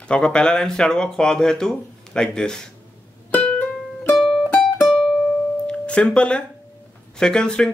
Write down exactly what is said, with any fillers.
तो आपका पहला लाइन स्टार्ट होगा ख्वाब है तू, लाइक दिस, सिंपल है। Second string